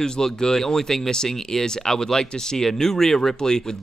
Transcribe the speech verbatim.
look good. The only thing missing is I would like to see a new Rhea Ripley with